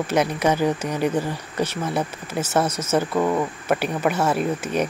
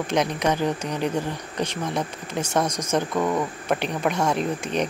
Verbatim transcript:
Planning कर रही होती हैं और इधर कशमाला अपने सास ससुर को पट्टियाँ पढ़ा रही होती है।